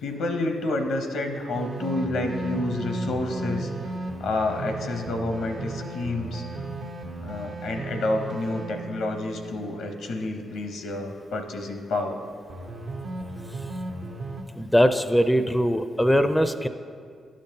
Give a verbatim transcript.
People need to understand how to like use resources, uh, access government schemes, uh, and adopt new technologies to actually increase uh, purchasing power. That's very true. Awareness can